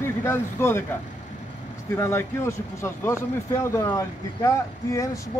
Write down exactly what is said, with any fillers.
δύο χιλιάδες δώδεκα. Στην ανακοίνωση που σας δώσαμε φαίνονται αναλυτικά τι είναι